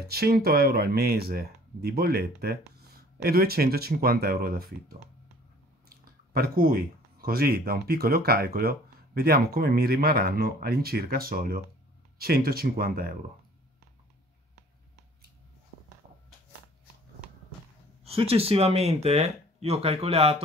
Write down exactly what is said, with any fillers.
cento euro al mese di bollette e duecentocinquanta euro d'affitto. Per cui, così da un piccolo calcolo, vediamo come mi rimarranno all'incirca solo centocinquanta euro. Successivamente io ho calcolato